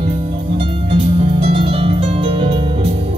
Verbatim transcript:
(no speech)